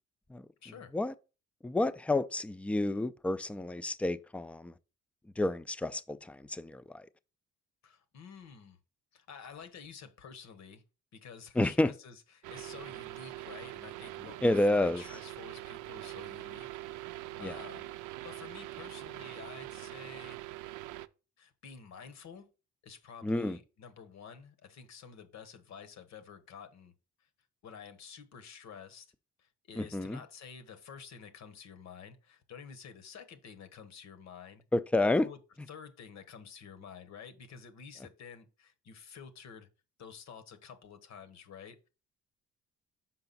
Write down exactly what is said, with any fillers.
Uh, Sure. what what helps you personally stay calm during stressful times in your life? Mm. I, I like that you said personally because stress is is so unique, right? And I think what we It find is. stressful as people is so unique. Yeah. Um, but for me personally, I'd say being mindful is Mm, probably number one. I think some of the best advice I've ever gotten when I am super stressed is to mhm. not say the first thing that comes to your mind. Don't even say the second thing that comes to your mind. Go Okay. with the third thing that comes to your mind, right? Because at least Uh, that then you filtered those thoughts a couple of times, right?